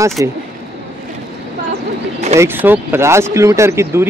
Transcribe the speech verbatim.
से एक सौ पचास किलोमीटर की दूरी